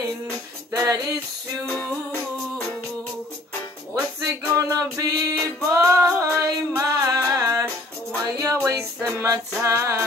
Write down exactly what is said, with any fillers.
that it's you. What's it gonna be, boy, man? Why you wasting my time?